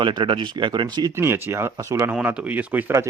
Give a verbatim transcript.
वाले ट्रेडर जिसकी एक्यूरेंसी इतनी अच्छी है, असूलन होना तो इसको इस तरह